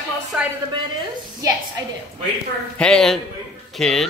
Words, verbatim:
What side of the bed is? Yes, I do. Wait for Hey, kid.